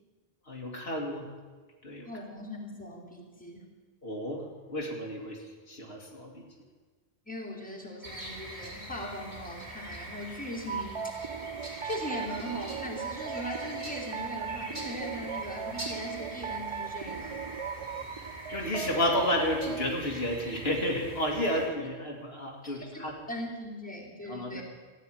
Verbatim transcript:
啊，有看过，对，有看。那我很喜欢《死亡笔记》，哦，为什么你会喜欢《死亡笔记》？因为我觉得首先就是画风很好看，然后剧情剧情也蛮好看。其实说实话，就是夜神月的话，夜神月它那个 B T S 艺人 D J 嘛，就是你喜欢动漫，就是主角都是 E N T。哦，E N T，哎不啊，就是他， N D J，对对啊，对，